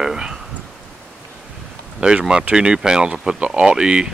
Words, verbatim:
Those are my two new panels. I put the Alt E